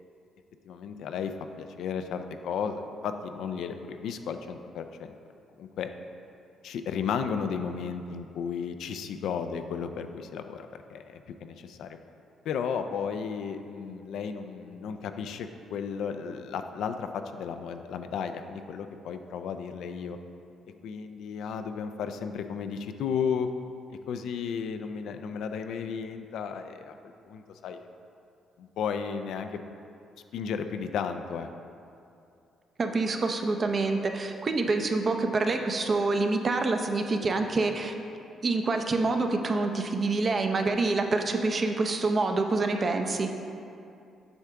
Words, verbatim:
effettivamente a lei fa piacere certe cose, infatti non gliele proibisco al cento per cento, perché comunque ci rimangono dei momenti in cui ci si gode quello per cui si lavora, perché è più che necessario. Però poi, mhmm, lei non non capisce quel la l'altra faccia della mo la medaglia, quindi quello che poi provo a dirle io. E quindi: "Ah, dobbiam fare sempre come dici tu, e così non mi dai non me la dai mai vinta", e a quel punto sai, non puoi neanche spingere più di tanto, ecco. Capisco assolutamente. Quindi pensi un po' che per lei questo limitarla significhi anche in qualche modo che tu non ti fidi di lei, magari la percepisci in questo modo, cosa ne pensi?